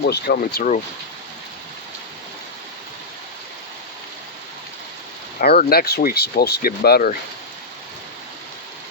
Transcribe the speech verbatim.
was coming through. I heard next week's supposed to get better.